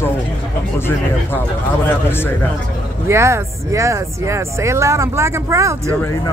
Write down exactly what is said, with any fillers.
was in the Apollo. I would have to say that. Yes, yes, yes. Say it loud. I'm black and proud too. You already know.